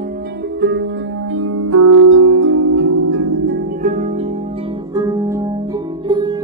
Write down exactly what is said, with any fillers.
(no speech)